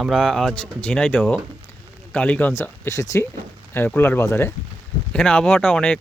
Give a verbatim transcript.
আমরা আজ ঝিনাইদহ কালীগঞ্জ এসেছি কুলার বাজারে। এখানে আবহাওয়াটা অনেক